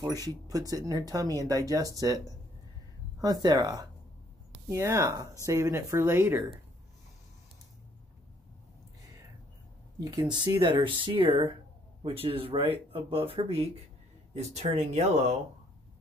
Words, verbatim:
before she puts it in her tummy and digests it. Huh, Sarah? Yeah, saving it for later. You can see that her cere, which is right above her beak, is turning yellow